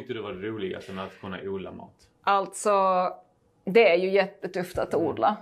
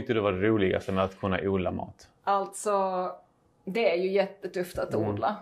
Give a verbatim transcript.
tyckte det var det roligaste med att kunna odla mat? Alltså, det är ju jättetufft att odla.